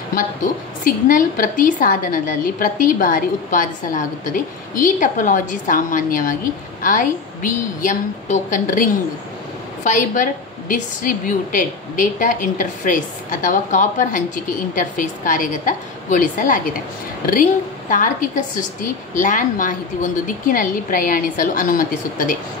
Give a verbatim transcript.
ಮತ್ತು ಸಿಗ್ನಲ್ ಪ್ರತಿ ಸಾಧನದಲ್ಲಿ ಪ್ರತಿ ಬಾರಿ ಉತ್ಪಾದಿಸಲಾಗುತ್ತದೆ. ಈ ಟಪೋಲಾಜಿ ಸಾಮಾನ್ಯವಾಗಿ I B M token ring, fibre distributed data interface ಅಥವಾ ಕಾಪರ್ ಹಂಚಿಕೆ ಇಂಟರ್ಫೇಸ್ ಕಾರ್ಯಗತಗೊಳಿಸಲಾಗಿದೆ. ರಿಂಗ್ ತಾರ್ಕಿಕ ಸೃಷ್ಟಿ ಲ್ಯಾನ್ ಮಾಹಿತಿ ಒಂದು ದಿಕ್ಕಿನಲ್ಲಿ ಪ್ರಯಾಣಿಸಲು ಅನುಮತಿಸುತ್ತದೆ.